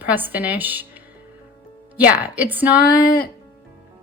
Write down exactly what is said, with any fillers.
press finish. Yeah, it's not